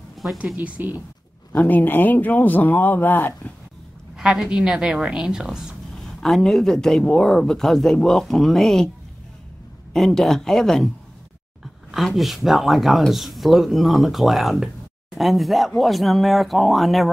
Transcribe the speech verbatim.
What did you see? I mean, angels and all that. How did you know they were angels? I knew that they were because they welcomed me into heaven. I just felt like I was floating on a cloud. And if that wasn't a miracle, I never